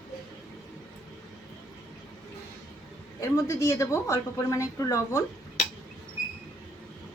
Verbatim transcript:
এর মধ্যে দিয়ে দেবো অল্প পরিমাণে একটু লবণ,